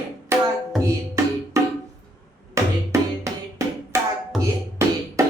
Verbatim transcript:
গে তে তে তে তে তে তে তা গে তে তে